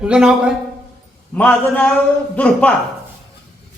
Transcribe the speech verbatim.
तुझं नाव काय? माझं नाव दुर्पा.